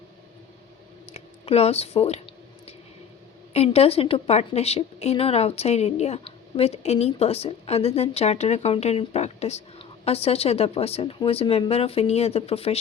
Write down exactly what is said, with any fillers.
Clause four. Enters into partnership in or outside India with any person other than chartered accountant in practice or such other person who is a member of any other profession